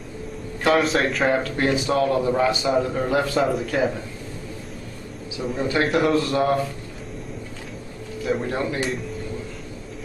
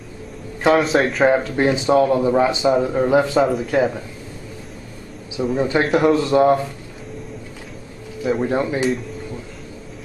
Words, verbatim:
condensate trap to be installed on the right side of, or left side of the cabinet. So we're going to take the hoses off that we don't need.